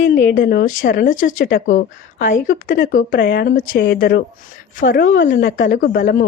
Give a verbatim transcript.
నీడను శరణుచొచ్చుటకు ఐగుప్తునకు ప్రయాణము చేయుదురు. ఫరో వలన కలుగు బలము